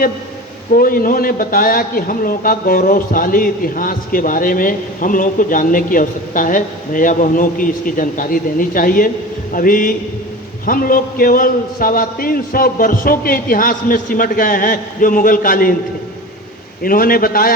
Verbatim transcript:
को इन्होंने बताया कि हम लोगों का गौरवशाली इतिहास के बारे में हम लोगों को जानने की आवश्यकता है। भैया बहनों की इसकी जानकारी देनी चाहिए। अभी हम लोग केवल सवा तीन सौ वर्षों के इतिहास में सिमट गए हैं जो मुगल कालीन थे। इन्होंने बताया